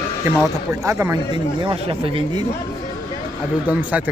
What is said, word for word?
Tem uma outra portada, mas não tem ninguém, eu acho que já foi vendido. Abre o dono no site